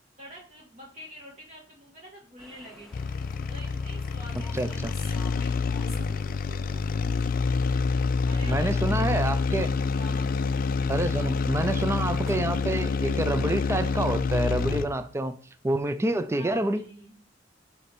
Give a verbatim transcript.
कड़क मक्के की रोटी में आपके मुंह में ना सब घुलने लगे, मतलब इतनी स्वाद अच्छा अच्छा। और एक मैंने सुना है आपके, हाँ अरे जन, मैंने सुना आपके यहाँ पे एक रबड़ी टाइप का होता है, रबड़ी बनाते हो, वो मीठी होती है क्या हाँ रबड़ी? मीठी,